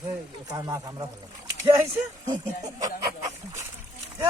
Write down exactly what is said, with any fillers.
কার মাছ আমরা ভালো কি হইছে